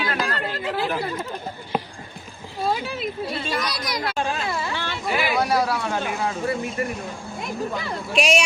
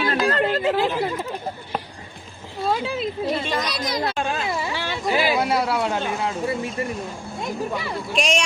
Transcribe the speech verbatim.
KR